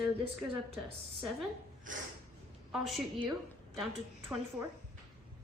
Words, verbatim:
So this goes up to seven. I'll shoot you down to twenty-four.